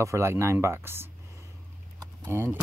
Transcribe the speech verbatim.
for like nine bucks. And